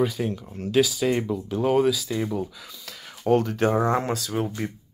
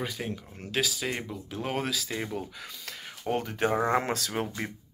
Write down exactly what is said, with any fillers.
everything on this table, below this table. All the dioramas will be